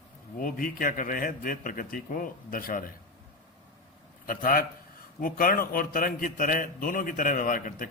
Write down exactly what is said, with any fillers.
वो भी क्या कर रहे हैं, द्वैत प्रकृति को दर्शा रहे हैं। अर्थात वो कर्ण और तरंग की तरह, दोनों की तरह व्यवहार करते हैं।